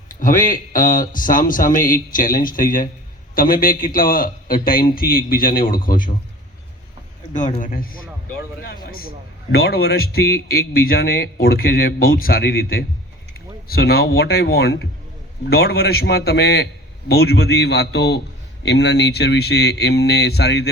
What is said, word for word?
હવે સામ સામે એક ચેલેન્જ થઈ જાય. તમે બે કેટલા ટાઈમથી એકબીજાને ઓળખો છો? દોઢ વર્ષ. દોઢ વર્ષ દોઢ વર્ષથી એકબીજાને ઓળખે છે બહુ જ સારી રીતે. સો નાઉ વોટ આઈ વોન્ટ, દોઢ વર્ષમાં તમે બહુ જ બધી વાતો એમના નેચર વિશે, એમને સારી રીતે